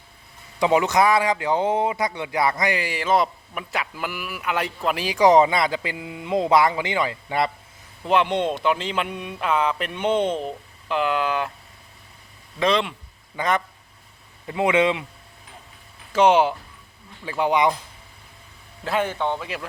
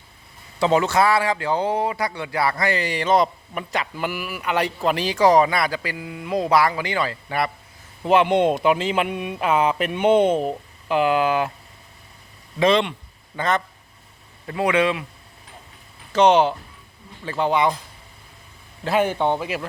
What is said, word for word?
ต้องบอกลูกค้านะครับเดี๋ยวถ้าเกิดอยากให้รอบมันจัดมันอะไรกว่านี้ก็น่าจะเป็นโม่บางกว่านี้หน่อยนะครับเพราะว่าโม่ตอนนี้มันอ่าเป็นโม่เอ่อเดิมนะครับเป็นโม่เดิมก็เหล็กวาวๆเดี๋ยวให้ต่อไปเก็บเลย